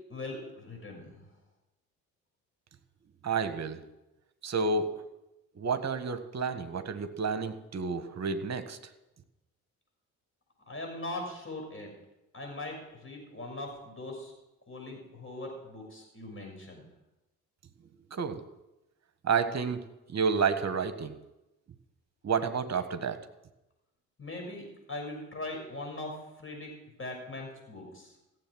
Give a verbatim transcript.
well written. I will. So, what are you planning? What are you planning to read next? I am not sure yet. I might read one of those Colin Hoover books you mentioned. Cool. I think you'll like her writing. What about after that? Maybe I will try one of Friedrich Backman's books.